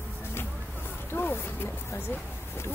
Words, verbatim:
Du. Vas-y.